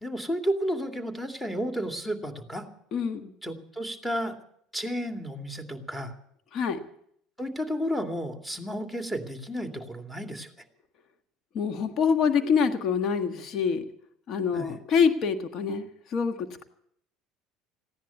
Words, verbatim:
でもそういうとこ除けば確かに大手のスーパーとか、うん。ちょっとしたチェーンのお店とか、はい。そういったところはもうスマホ決済できないところないですよね。もうほぼほぼできないところはないですし、あの、はい。ペイペイとかね、すごくつ